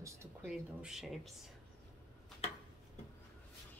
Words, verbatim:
just to create those shapes.